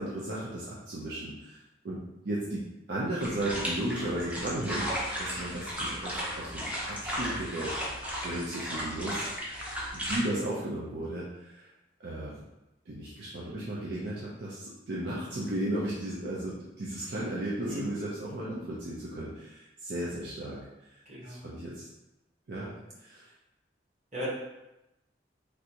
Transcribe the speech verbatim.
andere Sache, das abzuwischen. Und jetzt die andere Seite, die logischerweise dranhängt, dass man das absolute berücksichtigen muss, wie das aufgenommen wurde, äh, bin ich gespannt, ob ich mal Gelegenheit habe, das dem nachzugehen, ob ich diese, also dieses kleine Erlebnis in mir selbst auch mal nachvollziehen zu können. Sehr, sehr stark. Genau. Das fand ich jetzt, ja. Ja,